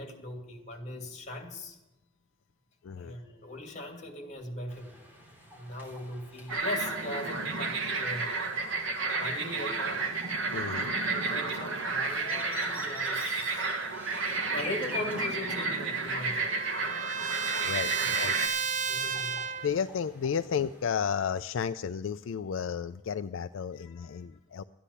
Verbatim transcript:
at low key. One is Shanks, Hmm. and only Shanks I think has bet him. Now Luffy, yes, uh, but uh, Nagi right now. In terms of manga, he has narrator conversations will be like pretty much there. Right, right. Do you think? Do you think uh, Shanks and Luffy will get in battle in in El?